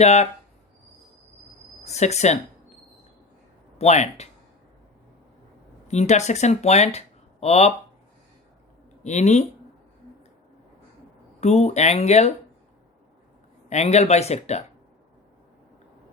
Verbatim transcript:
চার section point intersection point of any two angle angle bisector